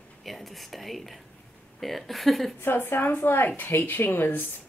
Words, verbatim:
yeah, I just stayed. Yeah. So it sounds like teaching was